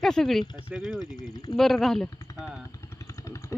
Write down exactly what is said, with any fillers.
का सगळी सगळी होती गेली. बरं झालं. हा